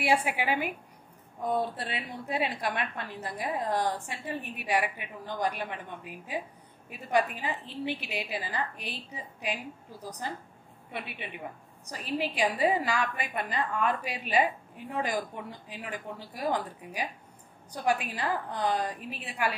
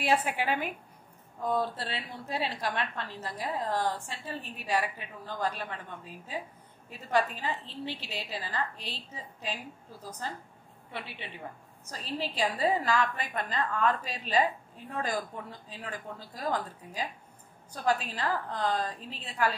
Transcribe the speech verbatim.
PS academy ஒருத்தர் ரெண்டு மூணு பேர் எனக்கு கமெண்ட் பண்ணியிருந்தாங்க, சென்ட்ரல் ஹிந்தி டைரக்டரேட் இன்னும் வரல மேடம் அப்படின்ட்டு. இது பார்த்தீங்கன்னா இன்னைக்கு டேட் என்னன்னா eight ten two thousand twenty twenty one. So இன்னைக்கு வந்து நான் அப்ளை பண்ண ஆறு பேரில் என்னோட ஒரு பொண்ணு என்னோட பொண்ணுக்கு வந்திருக்குங்க. ஸோ பார்த்தீங்கன்னா இன்னைக்கு காலையில்